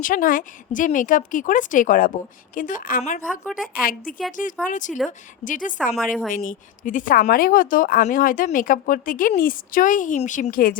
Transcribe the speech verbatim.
Tension হয় যে makeup কী করে স্টে করাবো। কিন্তু আমার ভাগ্যটা একদিকে অ্যাটলিস্ট ভালো ছিল যেটা সামারে হয়নি। যদি সামারে হতো আমি হয়তো মেকআপ করতে গিয়ে নিশ্চয়ই হিমশিম খেয়ে